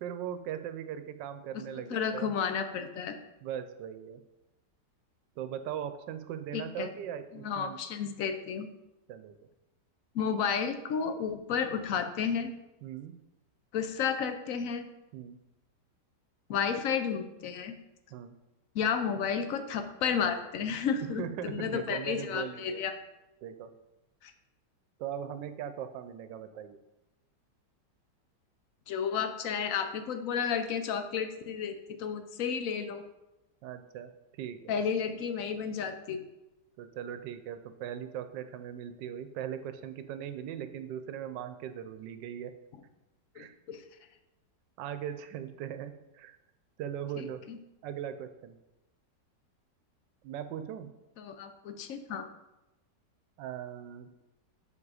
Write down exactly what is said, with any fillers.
फिर वो कैसे भी करके काम करने उसको लग थोड़ा जाता है। घुमाना पड़ता है। बस वही है। तो बताओ, ऑप्शंस कुछ देना ठीक है, चाहोगे या मैं इतना? ऑप्शंस देती हूँ। चलेगा। मोबाइल को ऊपर उठाते हैं, हम्म। गुस्सा करते हैं, हम्म। वाईफाई ढूंढते हैं, हाँ। या मोबाइल को थप्पड़ मारते हैं। तुमने तो देखो, पहले ही मैंने जवाब बोल दे दिया। दिया। देखो, तो अब हमें क्या तोहफा मिलेगा बताइए। जो आप चाहे, आपने खुद बोला लड़कियां चॉकलेट्स नहीं देती, तो मुझसे ही ले लो। अच्छा, ठीक है। पहली लड़की मैं ही बन जाती हूँ। तो चलो ठीक है, तो पहली चॉकलेट हमें मिलती हुई, पहले क्वेश्चन की तो नहीं मिली लेकिन दूसरे में मांग के जरूर ली गई है। आगे चलते हैं। चलो बोलो, ठीक है, अगला क्वेश्चन मैं पूछूं। तो आप पूछिए। हाँ।